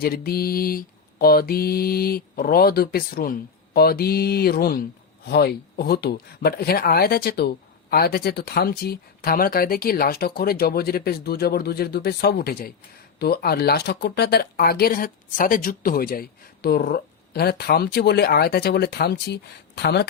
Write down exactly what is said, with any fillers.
জেরদি কদি রদ পেসরুন কদিরুন হয় হতো, বাট এখানে আয়াত আছে তো আয়াত আছে তো থামছি, থামার কায়দা কি লাস্ট অক্ষরে জবর জেরে পেশ দু জবর দু জেরে দু পেশ সব উঠে যায়, তো আর লাস্ট অক্ষরটা তার আগের সাথে যুক্ত হয়ে যায়। তো এখানে থামছি বলে আয়াত আছে বলে থামছি, থামার